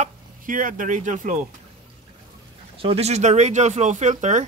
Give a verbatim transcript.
here at the radial flow. So this is the radial flow filter.